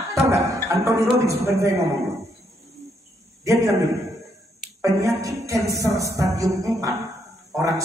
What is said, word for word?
Tahu nggak? Anthony Robbins, bukan saya ngomong. Dia bilang gini, penyakit kanker stadium empat orang